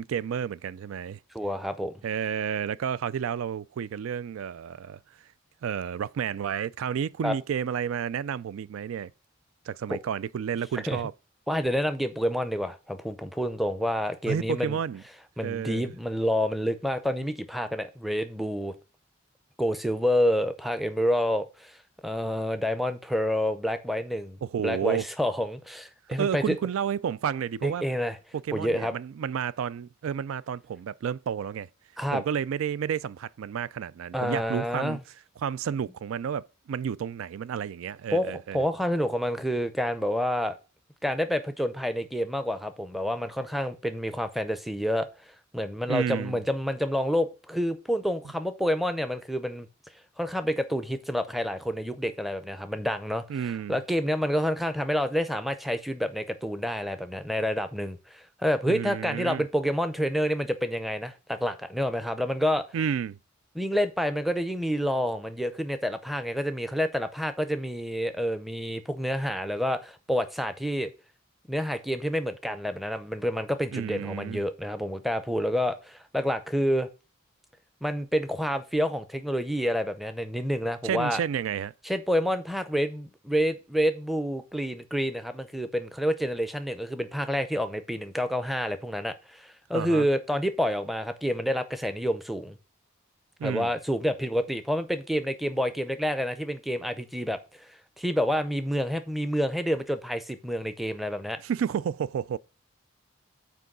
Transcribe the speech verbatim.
เกมเมอร์เหมือนกันใช่ไหมชัวร์ครับผมเออแล้วก็คราวที่แล้วเราคุยกันเรื่องเอ่อเอ่อร็อกแมนไว้คราวนี้คุณมีเกครับ มอะไรมาแนะนำผมอีกไหมเนี่ยจากสมัยก่อนที่คุณเล่นแล้วคุณชอบ ว่าจะแนะนำเกมโปเกมอนดีกว่าผมพูดผมพูดตรงๆว่าเกมเฮ้ยนี้มันโปเกมอนเออมันดีฟมันรอมันลึกมากตอนนี้มีกี่ภาคกันเนี่ย Red Blue Gold Silver ภาค Emerald เอ่อ Diamond Pearl Black White หนึ่ง โอ้โห Black White สองเอ้ยเออมันไปถึงคุณคุณเล่าให้ผมฟังหน่อยดิเพเอ็กราะว่าเอเลยโปเกมอนโหเยอะครับเนี่ยมันมันมาตอนเออมันมาตอนผมแบบเริ่มโตแล้วไงผมก็เลยครับไม่ได้ไม่ได้สัมผัสมันมากขนาดนั้นอ่ผมอยากรู้ความา ความสนุกของมันว่าแบบมันอยู่ตรงไหนมันอะไรอย่างเงี้ยเออเพราะเออเออผมว่าความสนุกของมันคือการแบบว่าการได้ไปผจญภัยในเกมมากกว่าครับผมแบบว่ามันค่อนข้างเป็นมีความแฟนตาซีเยอะเหมือนมันเราอืมจำเหมือนจำมันจำลองโลกคือพูดตรงคำว่าโปเกมอนเนี่ยมันคือเป็นค่อนข้างเป็นการ์ตูนฮิตสำหรับใครหลายคนในยุคเด็กอะไรแบบเนี้ยครับมันดังเนาะอืมแล้วเกมเนี้ยมันก็ค่อนข้างทำให้เราได้สามารถใช้ชีวิตแบบในการ์ตูนได้อะไรแบบเนี้ยในระดับหนึ่งแล้วแบบอืเฮ้ยถ้าการที่เราเป็นโปมเกมอนเทรนเนอร์นี่มันจะเป็นยังไงนะหลักๆอ่ะนึกออกไหมครับแล้วมันก็ อืมยิ่งเล่นไปมันก็จะยิ่งมีลอของมันเยอะขึ้นในแต่ละภาคไงก็จะมีเขาเรียกแต่ละภาคก็จะมีเออมีพวกเนื้อหาแล้วก็ประวัติศาสตร์ที่เนื้อหาเกมที่ไม่เหมือนกันอะไรแบบนั้นนะมันเป็นมันก็เป็นอืจุดเด่นของมันเยอะมนะครับผมก็กล้าพูดแล้วก็หลักๆคือมันเป็นความเฟี้ยวของเทคโนโลยีอะไรแบบเนี้ยในนิดนึงนะผมว่าเช่นเช่นยังไงฮะเช่นโปเกมอนภาค Red Red Red Blue Green Green นะครับมันคือเป็นเขาเรียกว่าเจเนอเรชันหนึ่งก็คือเป็นภาคแรกที่ออกในปีหนึ่งเก้าเก้าห้าอะไรพวกนั้นอ่ะก็คืออ่าฮะตอนที่ปล่อยออกมาครับเกมมันได้รับกระแสนิยมสูง แบอืมบว่าสูงแบบผิดปกติเพราะมันเป็นเกมในเกมบอยเกมแรกๆเลยนะที่เป็นเกม อาร์ พี จี แบบที่แบบว่ามีเมืองให้มีเมืองให้เดินไปจนภายสิบเมืองในเกมอะไรแบบนั้นโอ้โห